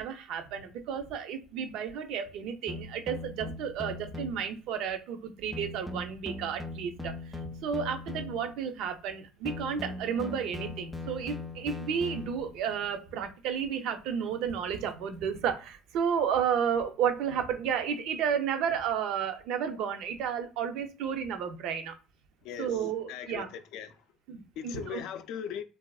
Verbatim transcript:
never happen because uh, if we buy her a- anything, it is just uh, just in mind for uh, two to three days or one week uh, at least. So after that, what will happen? We can't remember anything. So if if we do uh, practically, we have to know the knowledge about this. Uh, so uh, what will happen? Yeah, it it uh, never uh, never gone. It uh, always stored in our brain. Yes, So I agree yeah. with it. Yeah, it's Mm, we have okay. to read